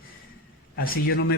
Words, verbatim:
Así yo no me